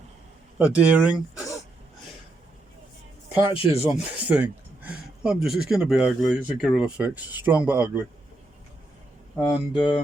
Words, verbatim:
adhering patches on this thing. I'm just, it's going to be ugly. It's a Gorilla Fix, strong but ugly. And um,